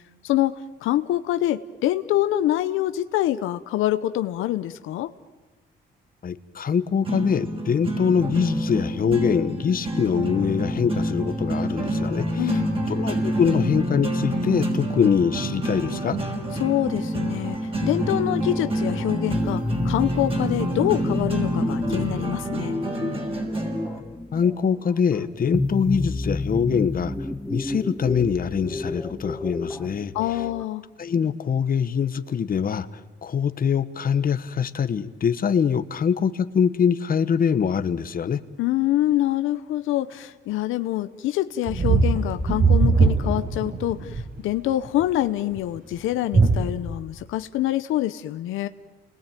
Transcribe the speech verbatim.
その観光化で伝統の内容自体が変わることもあるんですか？はい、観光化で伝統の技術や表現、儀式の運営が変化することがあるんですよね。うん。どの部分の変化について特に知りたいですか？そうですね。伝統の技術や表現が観光化でどう変わるのかが気になりますね。観光化で伝統技術や表現が見せるためにアレンジされることが増えますね。ああ、タイの工芸品作りでは工程を簡略化したり、デザインを観光客向けに変える例もあるんですよね。うーん、なるほど。いや、でも技術や表現が観光向けに変わっちゃうと、伝統本来の意味を次世代に伝えるのは難しくなりそうですよね。